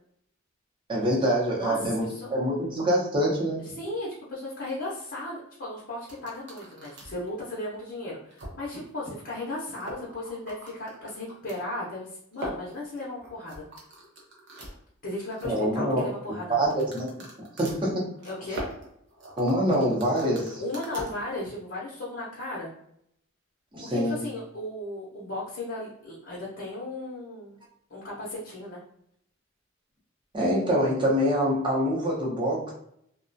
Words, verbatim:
É verdade, é é muito é muito desgastante, né. Sim, é tipo, a pessoa fica arregaçada. Tipo, é um esporte que paga muito, né, se você luta, você ganha muito dinheiro. Mas, tipo, pô, você fica arregaçado, depois você deve ficar pra se recuperar, deve se mano, imagina se levar uma porrada. Tem gente que vai para o É, uma hospital porque leva não, porrada. várias, né. É o quê? Uma não, várias. Uma não, várias, tipo, vários soco na cara. Porque, tipo assim, Sim. o o boxe ainda ainda tem um um capacetinho, né. É, então, e também a a luva do boxe